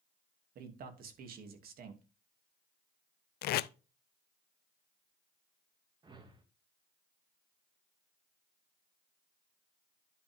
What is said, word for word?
but he thought the species extinct.